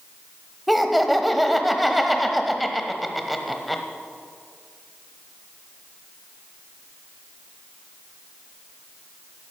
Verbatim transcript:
(no speech)